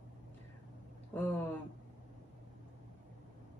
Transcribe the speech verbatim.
Uh,